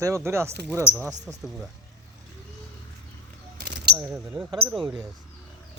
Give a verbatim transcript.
এবার ধরে আস্তে ঘুরা তো আস্তে আস্তে ঘুরা আগে ধরে খারাপ রঙ উড়ে আছে